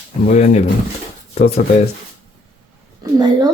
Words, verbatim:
Bo ja nie wiem. To co to jest? Melon?